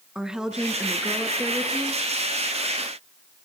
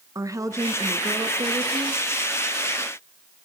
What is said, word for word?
Are Helljanes and the girl up there with you?